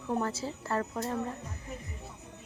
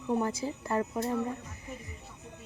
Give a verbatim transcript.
room আছে, তারপরে আমরা